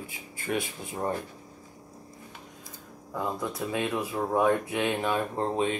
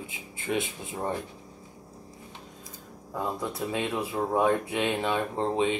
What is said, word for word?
Trish was right. Um, the tomatoes were ripe. Jay and I were waiting.